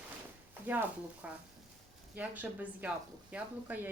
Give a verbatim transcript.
Яблука. Як же без яблук? Яблука я